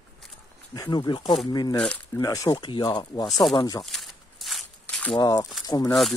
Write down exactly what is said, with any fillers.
نحن بالقرب من المعشوقية وصبنجة، وقمنا